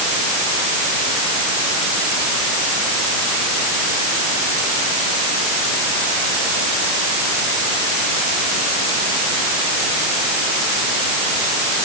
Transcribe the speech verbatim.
(no speech)